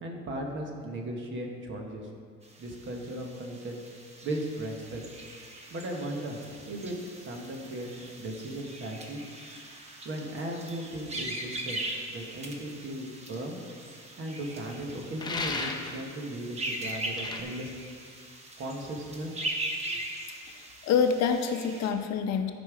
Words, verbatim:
and partners negotiate choices. This culture of consent builds respect. But I wonder if it sometimes creates decision fatigue when everything is discussed, does anything feel firm? And do families occasionally mental leadership rather than endless consciousness? Uh, that's a thoughtful dent.